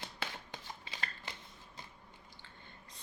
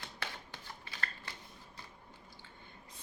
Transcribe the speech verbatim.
(no speech)